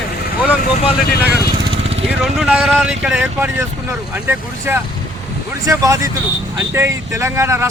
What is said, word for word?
పోలం గోపాల్ రెడ్డి నగర్, ఈ రెండు నగరాలు ఇక్కడ ఏర్పాటు చేసుకున్నారు. అంటే గుడిసె గుడిసె బాధితులు అంటే ఈ తెలంగాణ రాష్ట్ర